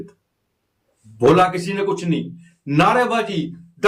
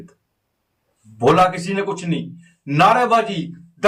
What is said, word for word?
बोला किसी ने कुछ नहीं, नारेबाजी